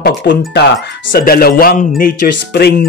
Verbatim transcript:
pagpunta sa dalawang nature spring